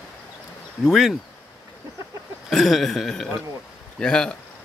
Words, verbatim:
You win. One more. Yeah.